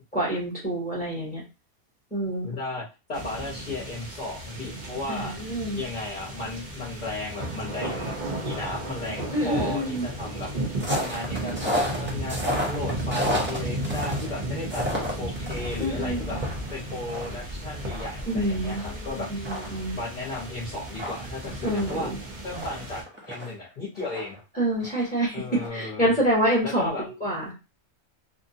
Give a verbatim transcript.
กว่า เอ็ม ทู อะไรอย่างเงี้ยได้แต่ป๋าจะเชียร์ เอ็ม สอง ดิเพราะว่ายังไงอ่ะมันมันแรงแบบมันแรงอีน้ำมันแรงพอที่จะทำแบบงานเอกสารงานโหลดไฟล์เล็กได้ที่แบบไม่ได้ตัด โฟร์เค หรืออะไรที่แบบเป็นโปรดักชั่นใหญ่ๆอะไรอย่างเงี้ยครับก็แบบป๋าแนะนำ เอ็ม สอง ดีกว่าถ้าจะซื้อเพราะว่าถ้าฟังจาก เอ็ม หนึ่ง อ่ะนิดเดียวเองเออใช่ๆงั้นแสดงว่า เอ็ม สอง ดีกว่า